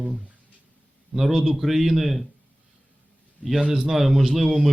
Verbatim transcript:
народ України, я не знаю, можливо, ми